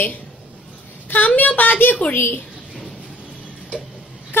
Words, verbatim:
Come here, Badi Kuri.